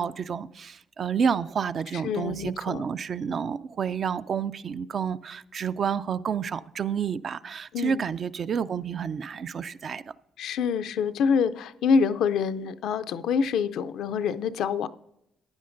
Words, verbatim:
这种，呃，量化的这种东是，西，可没错。能是能会让公平更直观和更少争议吧。其实嗯。感觉绝对的公平很难，说实在的。是是，就是因为人和人，呃，总归是一种人和人的交往。